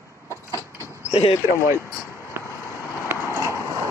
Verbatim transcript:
Хе-хе, тримай.